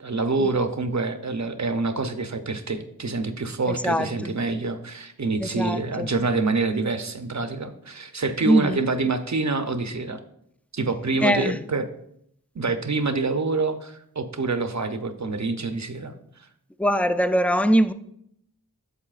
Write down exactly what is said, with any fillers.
al lavoro, comunque l- è una cosa che fai per te, ti senti più forte, ti senti Esatto, meglio, inizi la esatto. giornata in maniera diversa in pratica. Sei più una che Mh-mh. va di mattina o di sera? Tipo prima di, Eh. per- vai prima di lavoro oppure lo fai tipo il pomeriggio di sera? Guarda, allora ogni